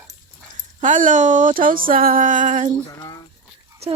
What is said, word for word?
Hello， 秋晨。